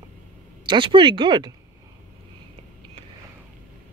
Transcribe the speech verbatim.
That's pretty good.